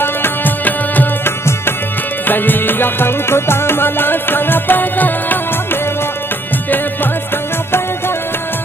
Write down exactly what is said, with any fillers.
दही रकम खुदा मला संग पगा